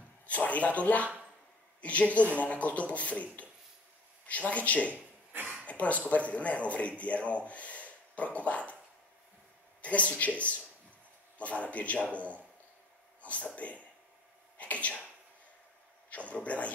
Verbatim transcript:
Sono arrivato là, i genitori mi hanno accolto un po' freddo. Dice, ma che c'è? E poi ho scoperto che non erano freddi, erano preoccupati. Che è successo? Mi fanno più Giacomo, non sta bene. E che c'ha? C'ho un problema